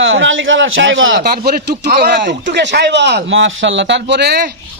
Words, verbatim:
সোনালী colour Sahiwal, তারপরে টুকটুকে ভাই টুকটুকে শাইওয়াল মাশাআল্লাহ, তারপরে